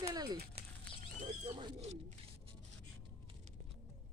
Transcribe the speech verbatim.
dele ali.